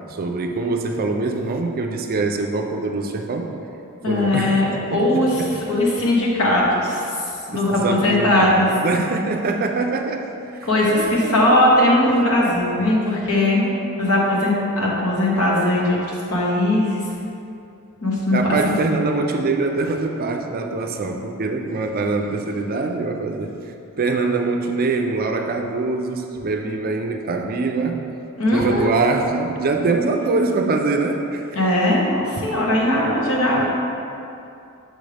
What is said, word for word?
Sobre, como você falou mesmo o nome, que eu disse que ia ser igual Poderoso Chefão? Foi um... É, ou os, os sindicatos dos aposentados. Coisas que só temos no Brasil, hein? Porque os aposentados aí de outros países não se Capaz de Fernanda Montenegro até fazer parte da atuação, porque não está na terceira idade, vai fazer Fernanda Montenegro, Laura Cardoso, se estiver viva ainda, que está viva, Silvia uhum. Duarte, já temos atores para fazer, né? É, senhora, já, já